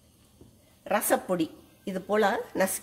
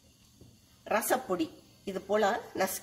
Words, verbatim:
ரசப்பொடி இது போல நசுக்கி